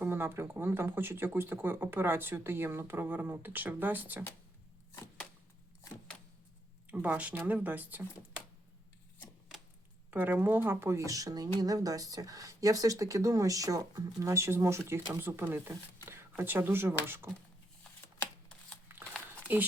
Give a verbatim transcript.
тому напрямку. Вони там хочуть якусь таку операцію таємно провернути. Чи вдасться? Башня, не вдасться. Перемога, повішений. Ні, не вдасться. Я все ж таки думаю, що наші зможуть їх там зупинити. Хоча дуже важко.